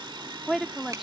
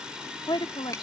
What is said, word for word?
Way to collect